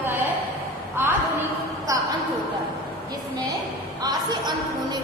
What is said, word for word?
आधुनिक का अंत होता है, जिसमें आ से अंत होने